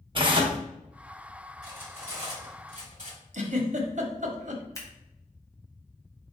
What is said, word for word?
(no speech)